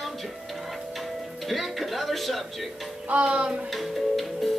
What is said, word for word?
Pick another subject. Um...